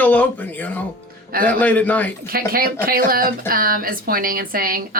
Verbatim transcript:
still open, you know, that late at night. Caleb um, is pointing and saying,